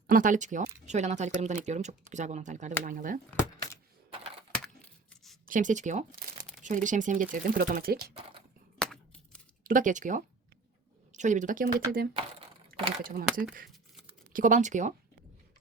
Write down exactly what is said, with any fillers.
Anahtarlık çıkıyor. Şöyle anahtarlıklarımdan ekliyorum. Çok güzel bu anahtarlıklarda, böyle aynalı. Şemsiye çıkıyor. Şöyle bir şemsiyemi getirdim. Krotomatik. Dudak yağı çıkıyor. Şöyle bir dudak yağımı getirdim. Dudak açalım artık. Kiko balm çıkıyor.